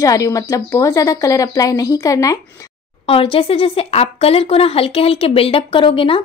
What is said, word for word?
जा रही हूँ, मतलब बहुत ज़्यादा कलर अप्लाई नहीं करना है। और जैसे जैसे आप कलर को ना हल्के हल्के बिल्डअप करोगे ना